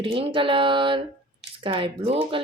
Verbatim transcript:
green color, sky blue color.